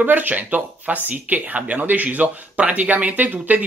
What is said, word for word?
per cento fa sì che abbiano deciso praticamente tutte di